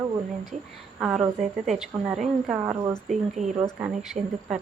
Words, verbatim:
ఊరి నుంచి ఆ రోజైతే తెచ్చుకున్నారు. ఇంకా ఆ రోజుది ఇంకా ఈ రోజు కనెక్షన్ ఎందుకు